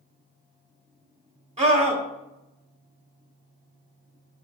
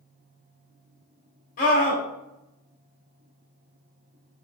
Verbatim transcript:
Ah!